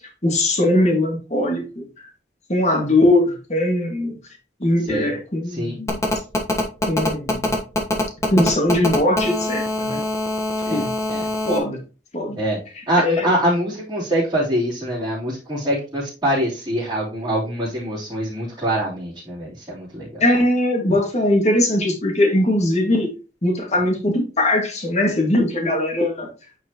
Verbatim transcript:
o som melancólico, com a dor, com, é, com, Sim. com função de morte, etcétera. Né? Foda, foda. É. A, é. A, a música consegue fazer isso, né, velho? A música consegue transparecer algum, algumas emoções muito claramente, né, velho? Isso é muito legal. É, é interessante isso, porque, inclusive, no tratamento contra o Parkinson, né? Você viu que a galera